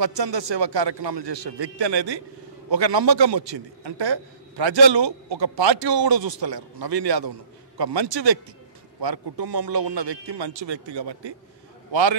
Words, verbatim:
స్వచ్ఛంద సేవ కార్యక్రమాలు చేసే వ్యక్తి అనేది ఒక నమ్మకం వచ్చింది. అంటే ప్రజలు ఒక పార్టీ కూడా చూస్తలేరు నవీన్ యాదవ్ను, ఒక మంచి వ్యక్తి, వారి కుటుంబంలో ఉన్న వ్యక్తి మంచి వ్యక్తి కాబట్టి వారి